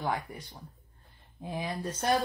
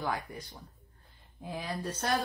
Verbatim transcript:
like this one. And this other